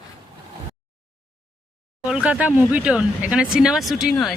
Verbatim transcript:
Kolkata movie tone, এখানে cinema shooting হয়।